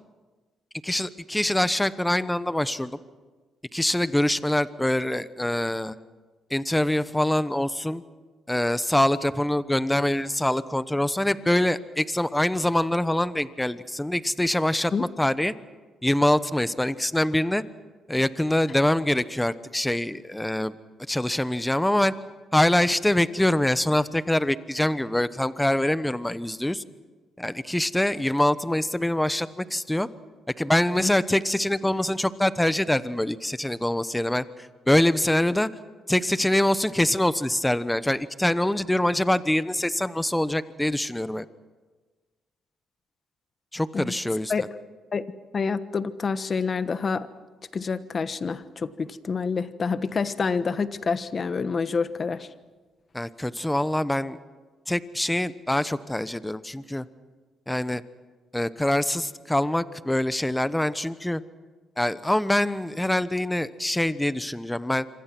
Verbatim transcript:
İki işe, iki işe de aşağı yukarı aynı anda başvurdum. İki işe de görüşmeler böyle e, interview falan olsun, e, sağlık raporunu göndermeleri, sağlık kontrolü olsun. Hep böyle eksam, aynı zamanlara falan denk geldik ikisinde. İkisi de işe başlatma tarihi yirmi altı Mayıs. Ben ikisinden birine e, yakında demem gerekiyor artık şey e, çalışamayacağım ama ben hala işte bekliyorum yani son haftaya kadar bekleyeceğim gibi. Böyle tam karar veremiyorum ben yüzde yüz. Yani iki işte yirmi altı Mayıs'ta beni başlatmak istiyor. Ben mesela tek seçenek olmasını çok daha tercih ederdim böyle iki seçenek olması yerine. Ben böyle bir senaryoda tek seçeneğim olsun, kesin olsun isterdim yani. Yani iki tane olunca diyorum acaba diğerini seçsem nasıl olacak diye düşünüyorum ben. Çok karışıyor o yüzden. Hay hayatta bu tarz şeyler daha çıkacak karşına çok büyük ihtimalle. Daha birkaç tane daha çıkar yani böyle majör karar. Yani kötü valla ben tek bir şeyi daha çok tercih ediyorum. Çünkü yani e, kararsız kalmak böyle şeylerde ben çünkü yani, ama ben herhalde yine şey diye düşüneceğim. Ben